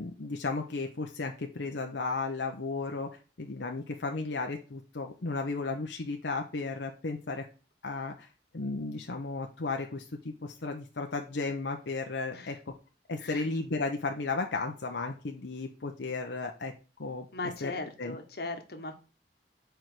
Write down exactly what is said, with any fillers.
Diciamo che forse anche presa dal lavoro, le dinamiche familiari e tutto, non avevo la lucidità per pensare a, mhmm, diciamo attuare questo tipo stra di stratagemma per, ecco, essere libera di farmi la vacanza, ma anche di poter, ecco, Ma essere certo, presente. certo, ma